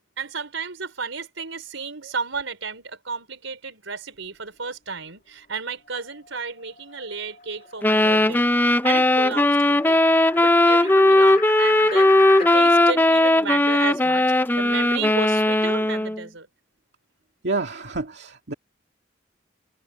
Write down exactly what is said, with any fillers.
And sometimes the funniest thing is seeing someone attempt a complicated recipe for the first time. And my cousin tried making a layered cake for my birthday, and it collapsed completely. But everyone laughed, and then the taste didn't even matter as much. The memory was sweeter than the dessert. Yeah,